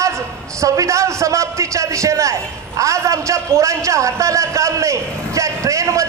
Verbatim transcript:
आज संविधान समाप्तीच्या दिशेला आहे. आज आमच्या पोरांच्या हाताला काम नाही. त्या ट्रेन मध्ये